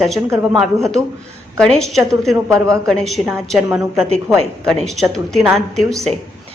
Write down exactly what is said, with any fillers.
વિસર્જન કરવામાં આવ્યું હતું। ગણેશ ચતુર્થીનું પર્વ ગણેશજીના જન્મનું પ્રતીક હોય ગણેશ ચતુર્થીના દિવસે